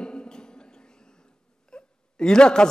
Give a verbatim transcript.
إلى